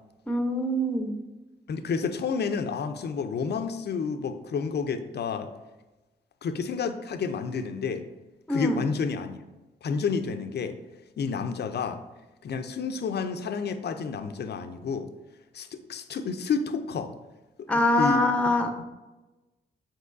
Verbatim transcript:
음. 근데 그래서 처음에는 아 무슨 뭐 로망스 뭐 그런 거겠다 그렇게 생각하게 만드는데 그게 음. 완전히 아니야. 반전이 되는 게 이 남자가 그냥 순수한 사랑에 빠진 남자가 아니고 스토, 스토, 스토커 이 아.